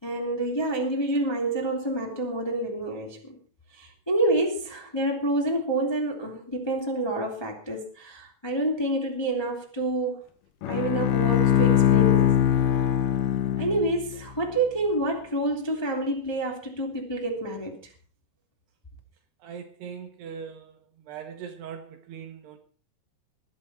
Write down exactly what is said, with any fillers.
And uh, yeah, individual mindset also matter more than living arrangement. Anyways, there are pros and cons, and uh, depends on a lot of factors. I don't think it would be enough to five enough words to explain this. Anyways, what do you think? What roles do family play after two people get married? I think uh, marriage is not between no,